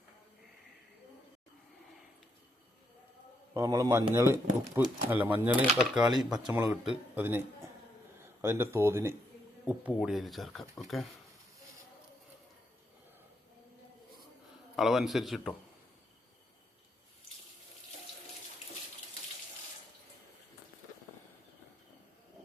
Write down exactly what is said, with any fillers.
അപ്പോൾ നമ്മൾ മഞ്ഞൾ ഉപ്പ് അല്ല മഞ്ഞൾ തക്കാളി പച്ചമുളക് ഇട്ട് അതിന് അതിൻ്റെ തോതിന് ഉപ്പ് കൂടി അതിൽ ചേർക്കാം. ഓക്കെ, അളവനുസരിച്ചിട്ടോ.